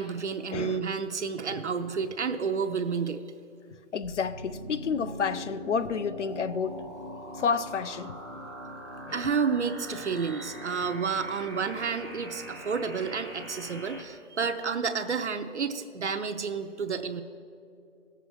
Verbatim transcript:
between enhancing an outfit and overwhelming it. Exactly. Speaking of fashion, what do you think about fast fashion? I have mixed feelings. Uh, wa- on one hand, it's affordable and accessible, but on the other hand, it's damaging to the environment.